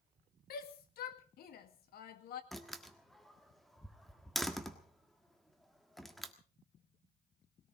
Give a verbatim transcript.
Mister Penis, I'd like...